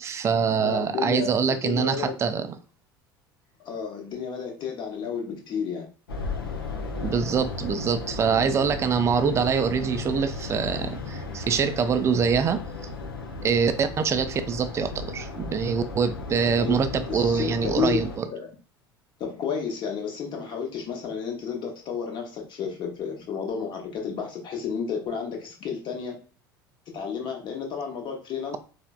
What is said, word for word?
فعايز اقول لك ان انا والدنيا حتى. اه الدنيا بدأت تهدى عن الأول بكتير يعني. بالظبط بالظبط، فعايز اقول لك انا معروض عليا اوريدي شغل في في شركه برضو زيها. إيه، انا شغال فيها بالظبط يعتبر، ب- طب وبمرتب قر- بس انت يعني قريب ايه؟ برضو. طب كويس يعني، بس انت ما حاولتش مثلا ان انت تبدأ تطور نفسك في في في في موضوع محركات البحث، بحيث ان انت يكون عندك سكيل تانية تتعلمها، لان طبعا موضوع الفريلانس